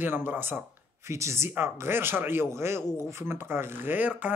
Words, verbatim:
ديال مدرسه في تجزئه غير شرعيه وغير وفي منطقه غير